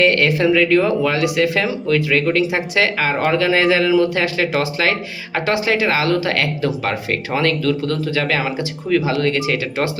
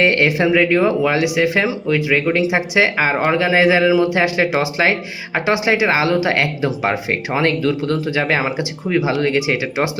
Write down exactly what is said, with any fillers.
F M radio wireless F am with recording থাকছে। আর অর্গানাইজারের মধ্যে আসলে টর্চ লাইট, আর torch লাইটের আলোটা একদম পারফেক্ট, অনেক দূর পর্যন্ত যাবে। আমার কাছে খুবই ভালো লেগেছে এটা টর্চ